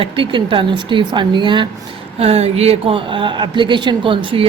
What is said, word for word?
Electric intensity funding है। ये application कौन सी है?